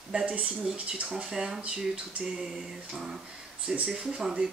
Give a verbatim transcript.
bah, t'es cynique, tu te renfermes, tu, tout est... Enfin, c'est fou, enfin, des,